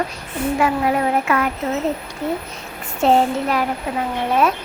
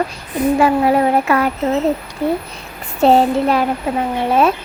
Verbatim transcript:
ഇന്ന് ഞങ്ങൾ ഇവിടെ കാട്ടൂരെത്തി സ്റ്റാൻഡിലാണ് ഇപ്പോൾ ഞങ്ങൾ